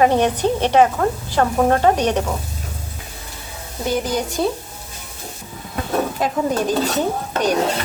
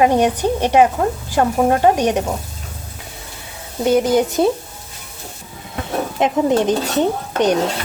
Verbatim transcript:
নিয়েছি, এটা এখন সম্পূর্ণটা দিয়ে দেব। দিয়ে দিয়েছি, এখন দিয়ে দিচ্ছি তেল।